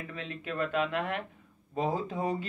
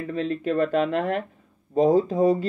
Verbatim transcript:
में लिख के बताना है। बहुत होगी